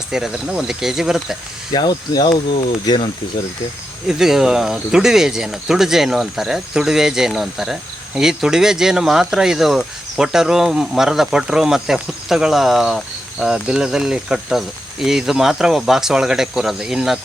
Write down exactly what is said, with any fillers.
ಜಾಸ್ತಿ ಇರೋದ್ರಿಂದ ಒಂದು ಕೆ ಜಿ ಬರುತ್ತೆ. ಯಾವ ಯಾವುದು ಜೇನು ಅಂತೀವಿ ಸರ್ ಇದಕ್ಕೆ? ಇದು ತುಡುವೆ ಜೇನು, ತುಡು ಜೇನು ಅಂತಾರೆ, ತುಡುವೆ ಜೇನು ಅಂತಾರೆ. ಈ ತುಡುವೆ ಜೇನು ಮಾತ್ರ ಇದು ಪೊಟರು, ಮರದ ಪೊಟರು ಮತ್ತು ಹುತ್ತಗಳ ಬಿಲ್ಲದಲ್ಲಿ ಕಟ್ಟೋದು. ಇದು ಮಾತ್ರ ಬಾಕ್ಸ್ ಒಳಗಡೆ ಕೂರೋದು. ಇನ್ನು